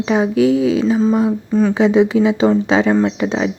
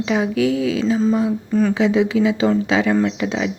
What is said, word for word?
ಹಾಗಾಗಿ ನಮ್ಮ ಗದಗಿನ ತೋಂಟದಾರ್ಯ ಮಠದ